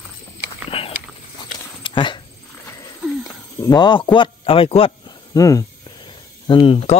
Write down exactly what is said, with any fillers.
ฮะบ่กวดเอาไปกวดอืมอืมก็